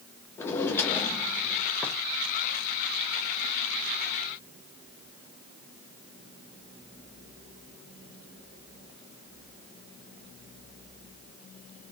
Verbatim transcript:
(no speech)